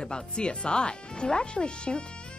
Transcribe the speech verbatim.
about C S I. Do you actually shoot